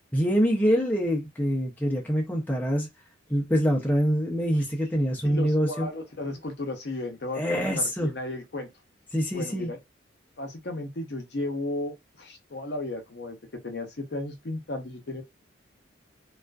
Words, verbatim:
Bien, Miguel, eh, que- quería que me contaras, pues la otra vez me dijiste que tenías Y un los negocio. cuadros y las esculturas, sí, ven, te voy a contar Eso, bien ahí el cuento. sí, sí, Bueno, sí. mira, básicamente yo llevo uy, toda la vida, como desde que tenía siete años pintando, yo tenía